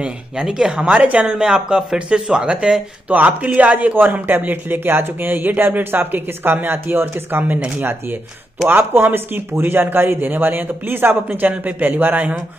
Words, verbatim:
यानी कि हमारे चैनल में आपका फिर से स्वागत है। तो आपके लिए आज एक और हम टैबलेट्स लेके आ चुके हैं। ये टैबलेट्स आपके किस काम में आती है और किस काम में नहीं आती है, तो आपको हम इसकी पूरी जानकारी देने वाले हैं। तो प्लीज आप अपने चैनल पे पहली बार आए हो